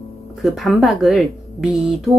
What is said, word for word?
그 반박을 미도